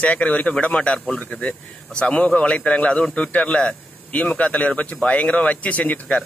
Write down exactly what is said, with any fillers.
சேர்க்கற வரைக்கும் விட மாட்டார் போல் இருக்குது. சமூக வலைத்தளங்கள் அதுவும் ட்விட்டர்ல திமுக தலைவர் பற்றி பயங்கரமா வச்சு செஞ்சுட்டு இருக்காரு.